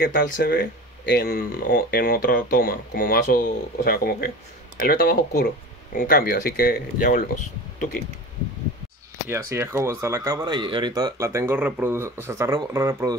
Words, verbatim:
qué tal se ve en, en otra toma, como más o, o sea, como que el beta más oscuro, un cambio, así que ya volvemos. Tuki. Y así es como está la cámara y ahorita la tengo reproducida, se está re reproduciendo.